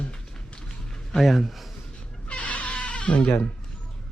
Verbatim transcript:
Ayan. Nandyan.